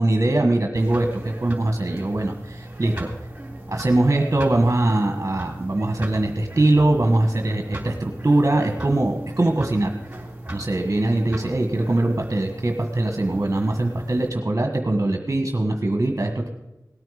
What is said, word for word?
una idea, mira, tengo esto, ¿qué podemos hacer? Y yo, bueno, listo, hacemos esto, vamos a, a, vamos a hacerla en este estilo, vamos a hacer esta estructura, es como, es como cocinar. No sé, viene alguien y te dice, hey, quiero comer un pastel, ¿qué pastel hacemos? Bueno, vamos a hacer un pastel de chocolate con doble piso, una figurita, esto